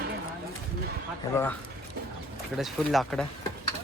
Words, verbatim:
हे बघा इकडेच फुल लाकडं